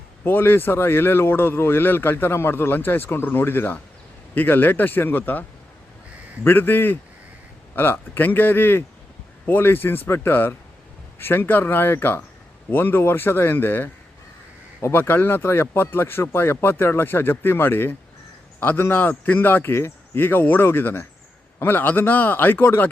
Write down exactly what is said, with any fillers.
ಪೊಲೀಸರ ಎಲ್ಲೆಲ್ಲಿ ಓಡೋದ್ರು, ಎಲ್ಲೆಲ್ಲಿ ಕಳ್ತನ ಮಾಡಿದ್ರು, ಲಂಚ ಇಸ್ಕೊಂಡ್ರು ನೋಡಿದ್ದೀರಾ. ಈಗ ಲೇಟೆಸ್ಟ್ ಏನು ಗೊತ್ತಾ, ಬಿಡದಿ ಅಲ್ಲ ಕೆಂಗೇರಿ ಪೊಲೀಸ್ ಇನ್ಸ್ಪೆಕ್ಟರ್ ಶಂಕರ್ ನಾಯಕ ಒಂದು ವರ್ಷದ ಹಿಂದೆ ಒಬ್ಬ ಕಳ್ಳನ ಹತ್ರ ಎಪ್ಪತ್ತು ಲಕ್ಷ ರೂಪಾಯಿ ಎಪ್ಪತ್ತೆರಡು ಲಕ್ಷ ಜಪ್ತಿ ಮಾಡಿ ಅದನ್ನು ತಿಂದಾಕಿ ಈಗ ಓಡೋಗಿದ್ದಾನೆ. ಆಮೇಲೆ ಅದನ್ನು ಹೈಕೋರ್ಟ್ಗೆ ಹಾಕಿ